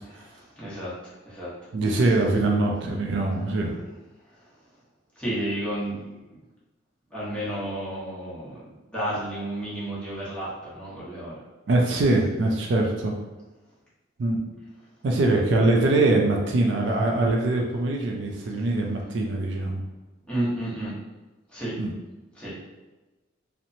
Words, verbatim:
Esatto, esatto. Di sera fino a notte, diciamo, sì. Sì, devi con- almeno dargli un minimo di overlap, no, con le ore. Eh sì, eh certo. Mm. Eh sì, perché alle tre è mattina, a- alle tre del pomeriggio negli Stati Uniti è mattina, diciamo. Mm, mm, mm. Sì, Mm. sì.